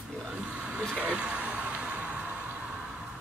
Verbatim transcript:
Yun. I'm scared.